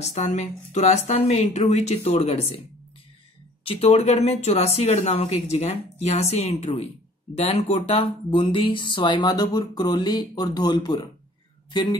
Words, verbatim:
राजस्थान में, तो राजस्थान में एंट्री हुई चित्तौड़गढ़ से। चित्तौड़गढ़ में चौरासीगढ़ नामक एक जगह है, यहां से एंट्री हुई। देन कोटा, बूंदी, सवाई माधोपुर, करौली और धौलपुर। फिर